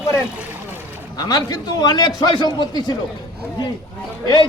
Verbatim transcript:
আমার কিন্তু অনেক সয় সম্পত্তি ছিল এই